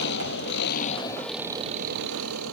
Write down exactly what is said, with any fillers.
(no speech)